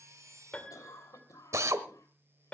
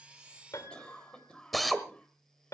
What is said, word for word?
(no speech)